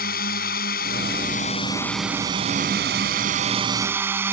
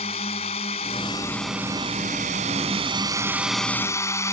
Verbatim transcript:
(no speech)